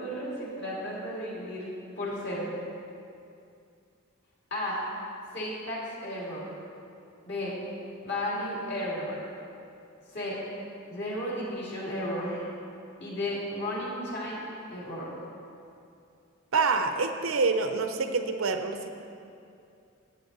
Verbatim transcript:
Solo si tratas de dividir por cero. A. Syntax error. B. Value error. C. Zero division error. Y D. Running time error. Pa, este no, no sé qué tipo de error es.